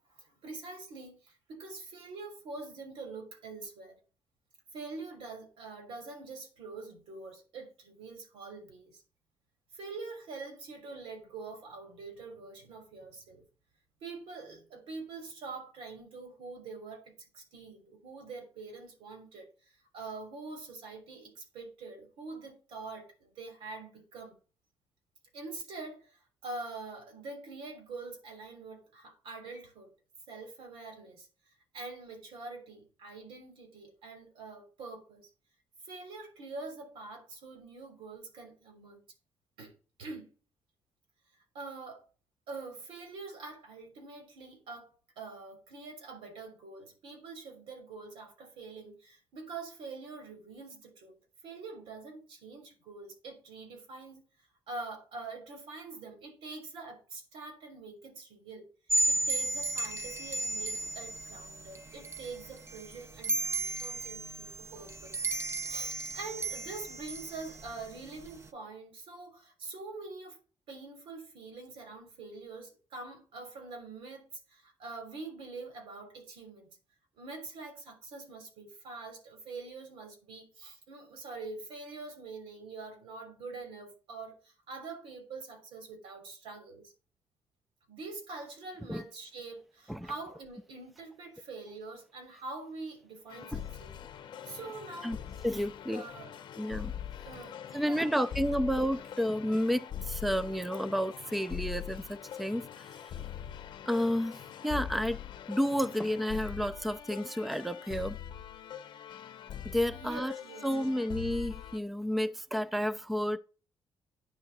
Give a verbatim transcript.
Precisely because failure forced them to look elsewhere. Failure does, uh, doesn't just close doors, it reveals hallways. Failure helps you to let go of outdated version of yourself. People uh, people stop trying to who they were at sixteen, who their parents wanted, uh, who society expected, who they thought they had become. Instead, uh, they create goals aligned with h- adulthood, self awareness, and maturity, identity, and uh, purpose. Failure clears the path so new goals can emerge. uh, uh, Failures are ultimately a uh, creates a better goals. People shift their goals after failing because failure reveals the truth. Failure doesn't change goals; it redefines. Uh, uh, it refines them. It takes the abstract and make it real. It takes the fantasy and make it grounded. It takes the pressure and transforms it into purpose. And this brings us a relevant point. So, so many of painful feelings around failures come uh, from the myths uh, we believe about achievements. Myths like success must be fast, failures must be, mm, sorry, failures meaning you are not good enough, or other people's success without struggles. These cultural myths shape how we interpret failures and how we define success. So now, Absolutely. uh, Yeah. uh, So when we're now, talking about uh, myths, um, you know, about failures and such things, uh, yeah, I do agree, and I have lots of things to add up here. There are yes, so yes. many, you know, myths that I have heard